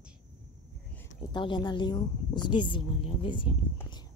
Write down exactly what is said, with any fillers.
Ele tá olhando ali o, os vizinhos, ali, ó, o vizinho.